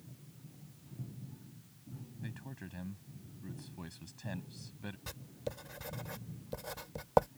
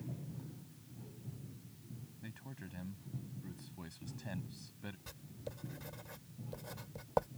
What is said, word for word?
They tortured him. Ruth's voice was tense, but...